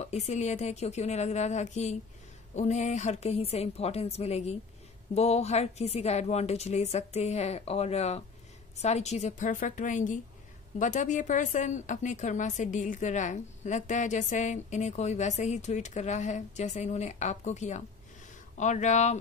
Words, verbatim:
इसीलिए थे क्योंकि उन्हें लग रहा था कि उन्हें हर कहीं से इम्पोर्टेंस मिलेगी, वो हर किसी का एडवांटेज ले सकते हैं और सारी चीज़ें परफेक्ट रहेंगी। बट अब ये पर्सन अपने कर्मा से डील कर रहा है, लगता है जैसे इन्हें कोई वैसे ही ट्रीट कर रहा है जैसे इन्होंने आपको किया। और